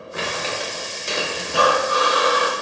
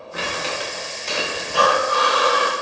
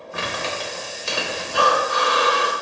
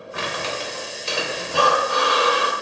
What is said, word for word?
(no speech)